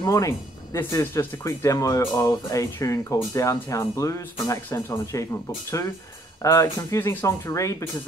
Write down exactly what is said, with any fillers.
Good morning. This is just a quick demo of a tune called Downtown Blues from Accent on Achievement Book two. Uh, confusing song to read because